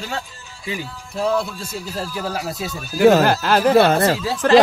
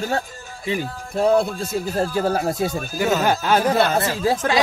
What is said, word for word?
هنا هنا شوف الجسير قصة الجبل الأعمى سيسرة هذا قصيدة